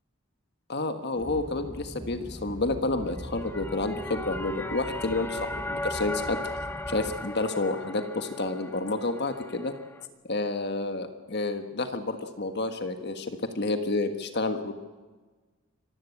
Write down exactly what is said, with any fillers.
آه، آه، وهو كمان لسه بيدرس، فما بالك بقى لما يتخرج ويكون عنده خبرة عموما. واحد تاني برضه صاحبي كمبيوتر ساينس خد، شايف، درسوا حاجات بسيطة عن البرمجة، وبعد كده آه، آه، دخل برضه في موضوع الشرك- الشركات اللي هي بت- بتشتغل